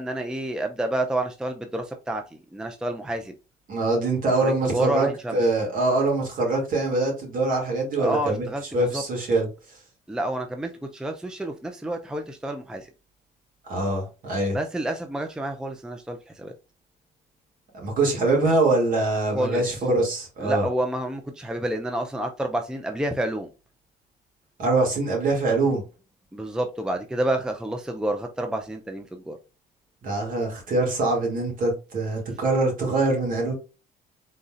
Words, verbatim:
إن أنا إيه، أبدأ بقى طبعًا أشتغل بالدراسة بتاعتي، إن أنا أشتغل محاسب آه، دي أنت أول في لمّا تجارة عين اتخرّجت شمس. آه، أول لمّا اتخرّجت يعني بدأت تدوّر على الحاجات دي والّا آه، كمّلت اشتغلت شوية في بالضبط. السوشيال؟ لأ، هو أنا كمّلت كنت شغال social وفي نفس الوقت حاولت أشتغل محاسب. آه، أيوه. بس للأسف ما جاتش معايا خالص إن أنا أشتغل في الحسابات. ما كنتش حاببها والّا ما جاش خالص. فرص؟ لأ، آه. هو ما ما كنتش حاببها لإن أنا أصلًا قعدت أربع سنين قبليها في علوم. أربع سنين قبليها في علوم. بالضبط، وبعد كده بقى خ خلّصت تجارة، خدت أربع سنين تانيين في تجارة. ده اختيار صعب إن أنت ت تقرر تغيّر من علوم.